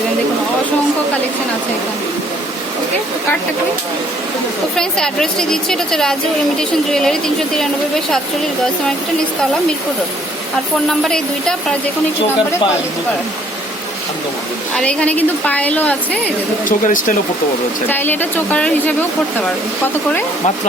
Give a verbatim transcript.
দেখুন অসংখ্য কালেকশন আছে এখানে। ওকে, কার্ডটা করি। তো ফ্রেন্ডস অ্যাড্রেসটি দিচ্ছি, এটা হচ্ছে রাজু ইমিটেশন জুয়েলারি, তিনশো তিরানব্বই বাই সাতচল্লিশ গার্লস মার্কেটের নিচতলা, মিরপুর রোড। আর ফোন নাম্বার এই দুইটা, আপনারা যে কোনো একটি নাম্বারে কল দিতে পারেন। আর এখানে কিন্তু পায়েলও আছে, চোকার স্টাইলও পড়তে পারবে, চাইলে এটা চোকার হিসেবেও পড়তে পারবে। কত করে? মাত্র